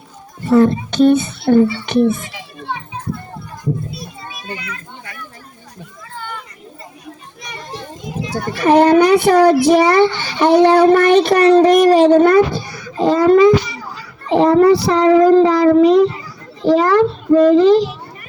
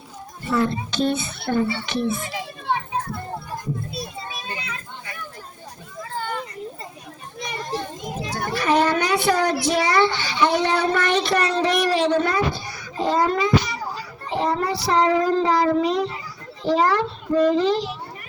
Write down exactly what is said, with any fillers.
സർക്കീസ് സർക്കീസ് I am a soldier. I love my country very much. I am a, I am a servant army. I am very